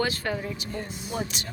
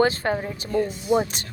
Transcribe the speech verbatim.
બહુ જ ફેવરેટ છે, બહુ જ.